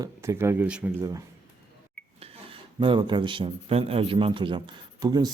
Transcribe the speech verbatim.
Tekrar görüşmek üzere. Merhaba kardeşlerim, ben Ercüment Hocam. Bugün